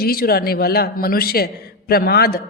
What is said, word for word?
जी चुराने वाला मनुष्य प्रमाद